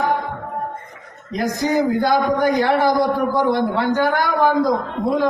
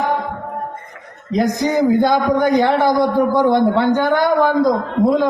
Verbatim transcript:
S C ವಿಜಾಪುರದಾಗ ಎರಡು ಅವತ್ತು ರೂಪಾಯಿ ಒಂದು ಬಂಜಾರ ಒಂದು ಮೂಲ